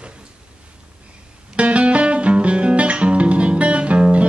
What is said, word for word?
(no speech)